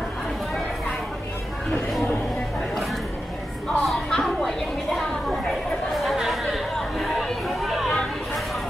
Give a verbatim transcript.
อ๋อข้าวหัวยังไม่ได้